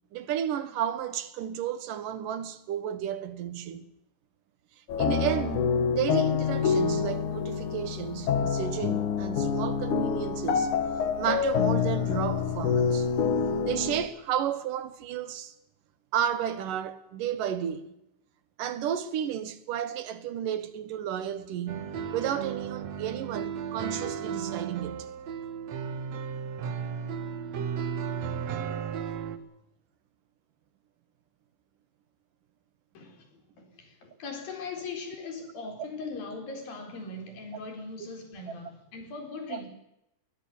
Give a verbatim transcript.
depending on how much control someone wants over their attention. In the end, daily interactions like notifications, messaging, and small conveniences matter more than raw performance. They shape how a phone feels hour by hour, day by day. And those feelings quietly accumulate into loyalty without anyone, anyone consciously deciding it. Customization is often the loudest argument Android users bring up, and for good reason.